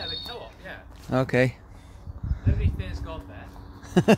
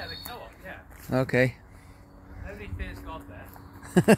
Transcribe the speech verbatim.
Yeah, the co-op, yeah. Okay. Nobody fears God there.